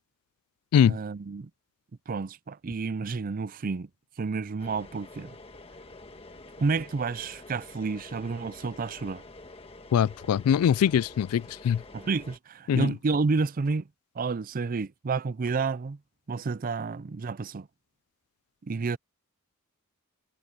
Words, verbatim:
Hum, Ahm, prontos, pá. E imagina, no fim, foi mesmo mal porque como é que tu vais ficar feliz a ver uma pessoa que está a chorar? claro, claro. Não, não ficas, não ficas. Não ficas? Uhum. Ele, ele vira-se para mim, olha, seu Henrique, vá com cuidado, você está, já passou. E